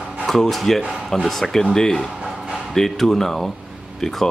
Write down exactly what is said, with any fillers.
closed yet on the second day, day two now, because